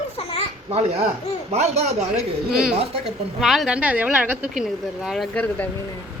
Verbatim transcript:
வால் தான் அது அழகு. லாஸ்டா கட் பண்ணு. வால் தாண்டா அது எவ்வளவு அழகா தூக்கி நிக்குது. அழகா இருக்குடா மீன்.